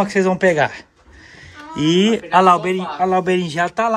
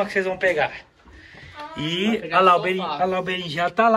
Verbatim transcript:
que vocês vão pegar. E olha lá, o berinjela tá lá.